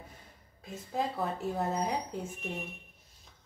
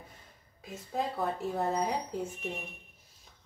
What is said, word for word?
Face pack और ये वाला है फेस क्रीम।